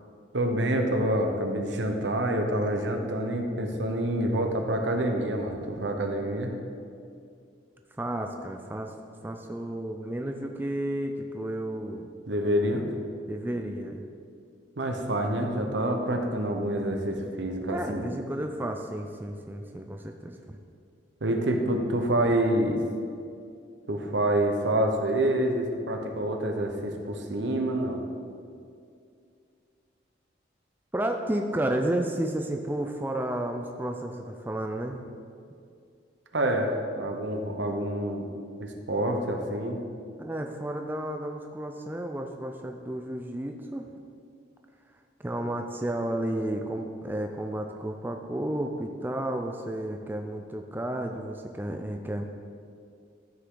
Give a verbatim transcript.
Tô bem, eu tava, acabei de jantar, eu tava jantando e pensando em voltar pra academia, mano. Tu pra academia? Faço, cara, faço, faço menos do que, tipo, eu Deveria. deveria. Mas faz, né? Já tava praticando algum exercício físico É, de vez em assim. quando eu faço, sim, sim, sim, sim, com certeza. Aí tipo, tu faz. Tu faz só às vezes, tu pratica outro exercício por cima, não. Pratico, cara, exercício assim, por fora a musculação que você tá falando, né? É, algum, algum esporte assim. É, fora da, da musculação, eu gosto bastante do jiu-jitsu, que é uma marcial ali, com, é, combate corpo a corpo e tal. Você quer muito cardio, você quer, requer